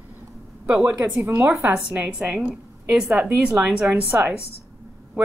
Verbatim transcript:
But what gets even more fascinating is that these lines are incised,